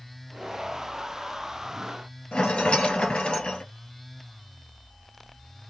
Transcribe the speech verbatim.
(no speech)